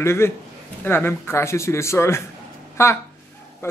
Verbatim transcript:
Levé. Elle a même craché sur le sol. Ha!